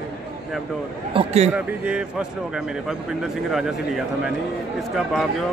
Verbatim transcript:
Labrador. Okay. और अभी ये फर्स्ट डॉग है मेरे पास, भूपिंदर सिंह राजा से लिया था मैंने। इसका बाप जो